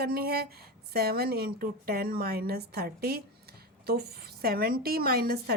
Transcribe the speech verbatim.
करनी है, seven into ten minus thirty, तो सेवेंटी माइनस